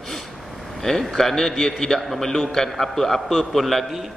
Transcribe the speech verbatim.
Eh, kerana dia tidak memerlukan apa-apa pun lagi